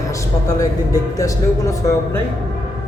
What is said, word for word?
হাসপাতালে একদিন দেখতে আসলেও কোনো সওয়াব নাই,